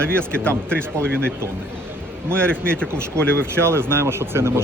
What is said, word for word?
Навіски там три з половиною тонни. Ми арифметику в школі вивчали, знаємо, що це неможливо.